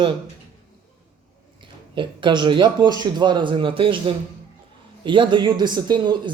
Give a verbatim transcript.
каже, я пощу два рази на тиждень, і я даю десятину